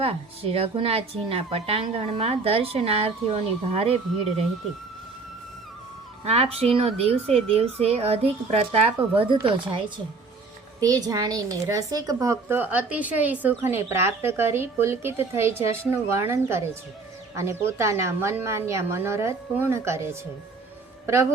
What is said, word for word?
શ્રી રઘુનાથજીના પટાંગણમાં દર્શનાર્થીઓની ભારે ભીડ રહેતી. આપશ્રીનો દિવસે દિવસે અધિક પ્રતાપ વધતો જાય છે તે જાણીને રસિક ભક્તો અતિશય સુખને પ્રાપ્ત કરી પુલકિત થઈ જશનું વર્ણન કરે છે અને પોતાના મનમાન્યા મનોરથ પૂર્ણ કરે છે. પ્રભુ